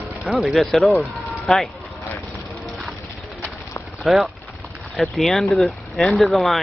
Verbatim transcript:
I don't think that's at all. Hi. Hi. Well, at the end of the end of the line.